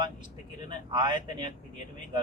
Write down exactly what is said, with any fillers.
ඉෂ්ට කිරීම ආයතනයක් විදිහට මේ